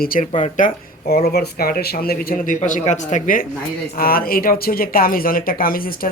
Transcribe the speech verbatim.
নিচের পার্টটা all over স্কার্টের সামনে পিছনে দুই পাশে কাজ থাকবে। আর এটা হচ্ছে যে কামিজ, অনেকটা কামিজ স্টাইল